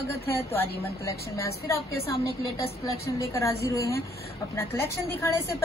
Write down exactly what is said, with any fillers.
स्वागत है तो आर्यमन कलेक्शन में आज फिर आपके सामने एक लेटेस्ट कलेक्शन लेकर हाजिर हुए हैं। अपना कलेक्शन दिखाने से